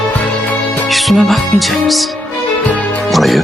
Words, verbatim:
Yüzüme bakmayacak mısın? Hayır.